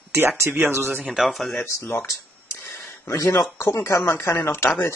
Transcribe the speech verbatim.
deaktivieren, so dass er sich in Dauerfall selbst loggt. Wenn man hier noch gucken kann, man kann ja noch Double